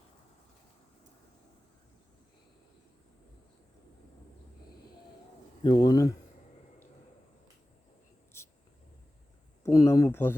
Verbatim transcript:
요거는 뽕나무 버섯